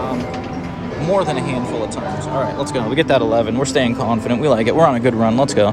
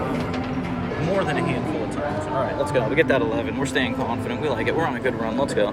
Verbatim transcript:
Um, more than a handful of times. All right, let's go. We get that eleven. We're staying confident. We like it. We're on a good run. Let's go.